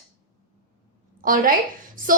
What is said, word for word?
All right. So